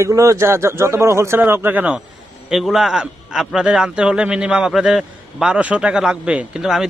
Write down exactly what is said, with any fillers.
এগুলো যত বড় হোলসেলার হোক না কেন এগুলা আপনাদের আনতে হলে মিনিমাম আপনাদের বারোশো টাকা লাগবে, কিন্তু আমি